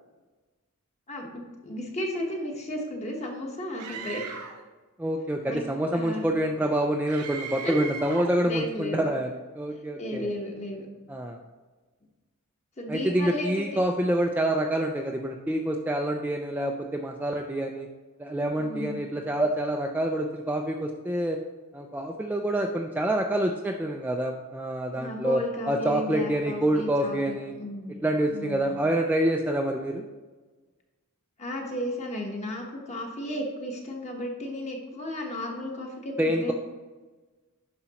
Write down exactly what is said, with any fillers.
ఆ! బిస్కెట్స్ అయితే మిక్స్ చేసుకుంటది. సమోసా సెపరేట్. ఓకే. ఓకే. అదే బిస్ సమోసా ఆ! ముంచుకోవటం ఏంట్రా బాబు! నేననుకుంటున్నా కొత్తగా వింటున్నా. సమోసా గూడా లేదు. లేదు. ముంచుకుంటారా అని. ఓకే. ఏ ఓకే. లేదు. లేదు. ఆ! సో అయితే దీంట్లో టీ, దీనివల్లేంటంటే కాఫీలో గూడా చాలా రకాలుంటాయి కదా! ఇప్పుడు టీకొస్తే అల్లం టీ అని, లేకపోతే మసాలా టీ అని, లె లెమన్ టీ అని హ్మ్. ఇట్లా చాలా చాలా రకాలు గూడా వచ్చినియి. కాఫీకొస్తే ఆహ్, కాఫీలో గూడా కొన్ని చాలా రకాలొచ్చినట్టున్నాయి గదా! ఆహ్, ఆ! దాంట్లో కోల్డ్ ఆహ్, కాఫీ, చాక్లేట్ టీ బ్లాక్ అని, కాఫీ, కోల్డ్ కాఫీ అని చాక్లేట్. హ్మ్. ఇట్లాంటివి వచ్చినియి గదా! హ్మ్. అవేమైనా ట్రై చేసారా మరి మీరు? ఆ! చేశానండి. నాకు కాఫీయే ఎక్కువిష్టం కాబట్టి నేనెక్కువ నార్మల్ కాఫీకే ప్లెయిన్ కా ప్రిఫరెన్స్